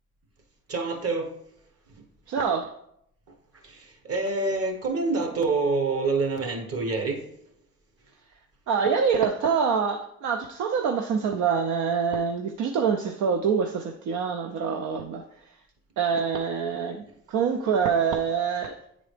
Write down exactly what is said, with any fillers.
Ciao Matteo, Ciao, eh, com'è andato l'allenamento ieri? ah, ieri in realtà no, tutto sommato è andato abbastanza bene. Mi è dispiaciuto che non sei stato tu questa settimana, però vabbè. Eh, comunque,